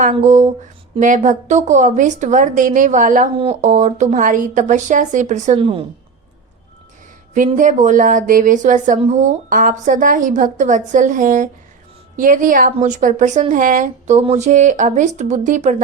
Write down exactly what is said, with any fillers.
मांगो, मैं भक्तों को अभीष्ट वर देने वाला हूँ और तुम्हारी तपस्या से प्रसन्न हूँ। विंध्य बोला, देवेश्वर शंभु, आप सदा ही भक्त वत्सल हैं। यदि आप मुझ पर प्रसन्न हैं तो मुझे अभीष्ट बुद्धि प्रदान